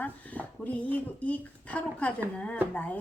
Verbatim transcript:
우리 이, 이 타로 카드는 나의